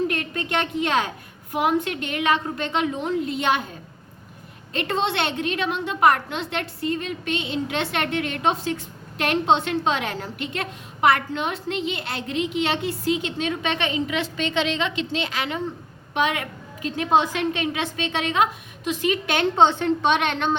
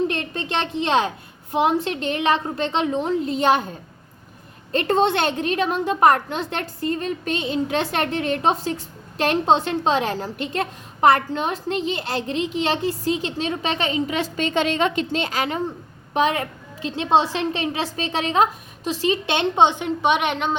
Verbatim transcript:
Date पे क्या किया है, फर्म से डेढ़ लाख रुपए का लोन लिया है. It was agreed among the partners that C will pay interest at the rate of six ten percent per annum. ठीक है, पार्टनर्स ने ये एग्री किया कि सी कितने रुपए का इंटरेस्ट पे करेगा, कितने एनम पर, कितने परसेंट का इंटरेस्ट पे करेगा, तो सी टेन परसेंट पर एनम